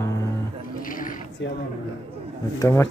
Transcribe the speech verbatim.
Estamos